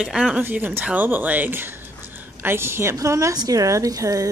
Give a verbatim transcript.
Like, I don't know if you can tell, but like I can't put on mascara because